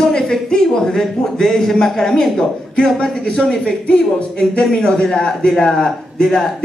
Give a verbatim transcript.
son efectivos desde el de desenmascaramiento. Creo aparte que son efectivos en términos de la... De la, de la